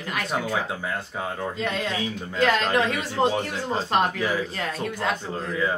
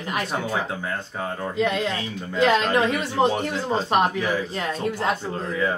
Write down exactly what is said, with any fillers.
He was kind of like the mascot, or he yeah, became yeah. the mascot. Yeah, no, he was the most, he, he was the most popular. Yeah, yeah he was popular, absolutely. Yeah.